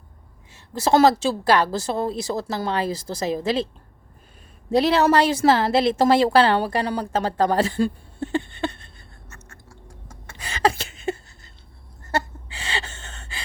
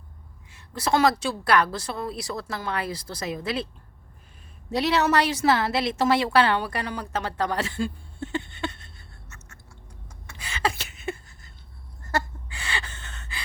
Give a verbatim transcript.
Gusto ko mag-tube ka. Gusto ko isuot ng maayos to sa'yo. Dali. Dali na, umayos na. Dali, tumayo ka na. Huwag ka na magtamad-tamadan.